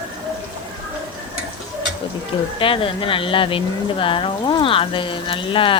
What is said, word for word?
கொதிக்க விட்டு அது வந்து நல்லா வெந்து வரவும் அது நல்லா